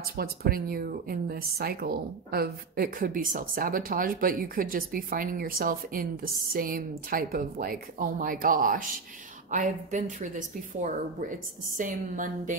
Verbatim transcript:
That's what's putting you in this cycle of, it could be self-sabotage, but you could just be finding yourself in the same type of like, oh my gosh, I've been through this before. It's the same mundane